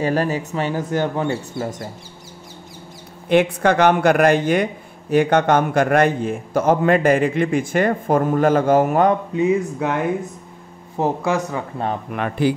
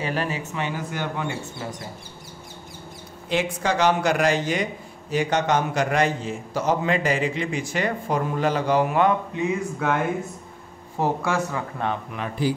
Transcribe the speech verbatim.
ln x minus ए upon x plus है। x का काम कर रहा है ये, a का काम कर रहा है ये। तो अब मैं डायरेक्टली पीछे फॉर्मूला लगाऊंगा। प्लीज़ गाइस फोकस रखना अपना, ठीक।